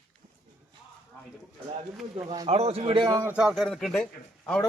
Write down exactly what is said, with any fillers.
അവിടെ കുറച്ച് വീഡിയോ ആൾക്കാർ നിൽക്കുന്നുണ്ട് അവിടെ